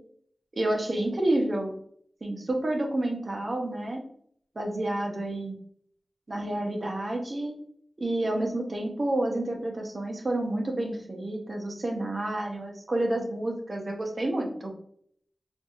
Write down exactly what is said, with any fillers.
Eu achei incrível, sim, super documental, né? Baseado aí na realidade e ao mesmo tempo as interpretações foram muito bem feitas, o cenário, a escolha das músicas, eu gostei muito.